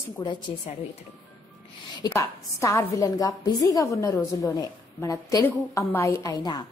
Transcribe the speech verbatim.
కూడా చేశాడు ఇతడు. ఇక స్టార్ విలన్ గా బిజీగా ఉన్న రోజుల్లోనే మన తెలుగు అమ్మాయి అయిన